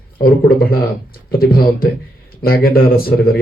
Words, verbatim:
ಅವರು ಕೂಡ ಬಹಳ ಪ್ರತಿಭಾವಂತೆ. ನಾಗೇಂದ್ರ ಅರಸ್ ಸರ್ ಇದ್ದಾರೆ.